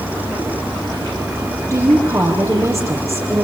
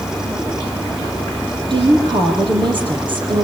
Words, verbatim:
Do you call the domestics?